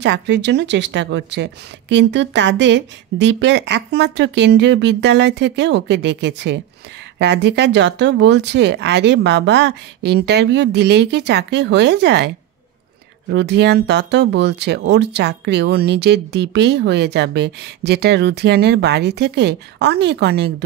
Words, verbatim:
চাকরির জন্য চেষ্টা করছে, কিন্তু তাদের দ্বীপের একমাত্র কেন্দ্রীয় বিদ্যালয় থেকে ওকে ডেকেছে। রাধিকা যত বলছে, আরে বাবা, ইন্টারভিউ দিলেই কি চাকরি হয়ে যায়? রুধিয়ান তত বলছে ওর চাকরি ওর নিজের দ্বীপেই হয়ে যাবে, যেটা রুধিয়ানের বাড়ি থেকে অনেক অনেক দূর।